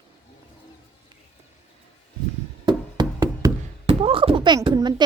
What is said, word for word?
เพราะคือบ่แป้งขึ้นมัน